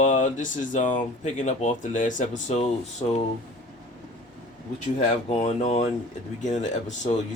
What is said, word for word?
Uh, this is um picking up off the last episode. So what you have going on at the beginning of the episode, you